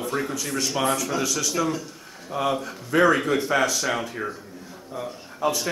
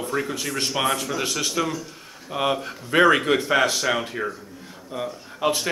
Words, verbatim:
frequency response for the system. Uh, very good fast sound here. Uh, outstanding.